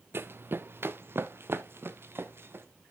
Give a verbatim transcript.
(no speech)